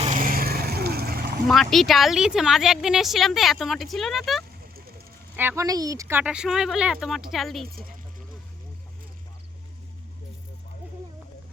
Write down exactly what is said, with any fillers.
মাটি টাল দিয়েছে। মাঝে একদিন এসেছিলাম তো এত মাটি ছিল না, তো এখন ইট কাটার সময় বলে এত মাটি টাল দিয়েছে।